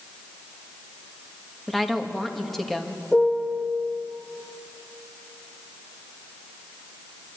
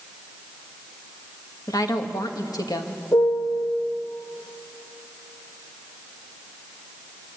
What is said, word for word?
But I don't want you to go.